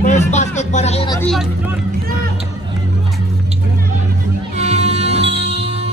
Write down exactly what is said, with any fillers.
First basket para kay Radik.